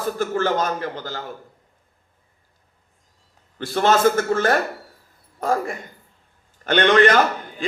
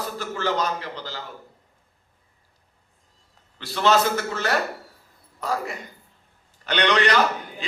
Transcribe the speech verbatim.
விசுவாசத்துக்குள்ள வாங்க. முதலாவது விசுவாசத்துக்குள்ள வாங்க. அல்லேலூயா.